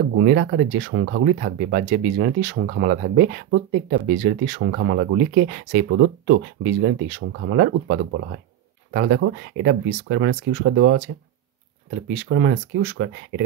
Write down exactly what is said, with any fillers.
গুণের আকারে যে সংখ্যাগুলি থাকবে বা যে বীজগাণিতিক সংখ্যামালা থাকবে প্রত্যেকটা বীজগাণিতিক সংখ্যামালাগুলিকে সেই প্রদত্ত বীজগাণিতিক সংখ্যামালার উৎপাদক বলা হয়। তাহলে দেখো এটা B square minus Q square দেওয়া আছে, তাহলে P square minus Q square এটা